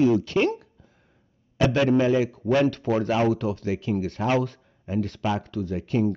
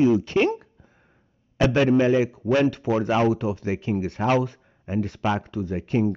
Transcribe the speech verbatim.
you king?" Ebed-melech went forth out of the king's house, and spake to the king